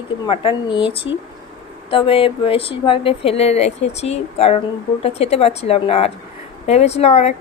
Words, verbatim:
Mutton নিয়েছি, তবে বেশিরভাগটাই ফেলে রেখেছি কারণ পুরোটা খেতে পারছিলাম না। আর ভেবেছিলাম আর